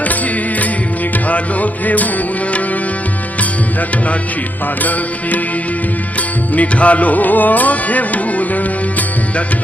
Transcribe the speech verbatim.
निघालो घेऊन दत्ताची पालखी, निघालो घेऊन दत्ता